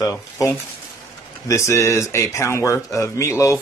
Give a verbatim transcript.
So, boom. This is a pound worth of meatloaf.